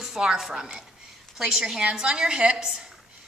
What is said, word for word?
far from it. Place your hands on your hips